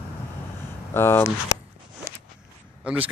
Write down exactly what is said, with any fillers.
Um, I'm just